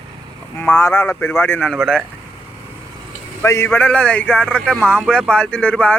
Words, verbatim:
മാറാനുള്ള പരിപാടി തന്നെയാണ് ഇവിടെ. അപ്പം ഇവിടെ ഉള്ള ഈ ഗാർഡറൊക്കെ മാമ്പുഴ പാലത്തിൻ്റെ ഒരു ഭാഗം